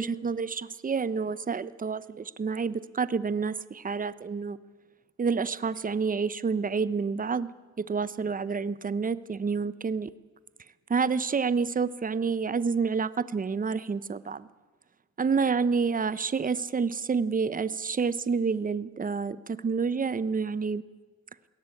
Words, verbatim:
وجهة نظري الشخصية إنه وسائل التواصل الاجتماعي بتقرب الناس في حالات إنه إذا الأشخاص يعني يعيشون بعيد من بعض يتواصلوا عبر الإنترنت يعني ممكن، فهذا الشيء يعني سوف يعني يعزز من علاقتهم يعني ما راح ينسوا بعض. أما يعني الشيء السلبي الشيء السلبي للتكنولوجيا إنه يعني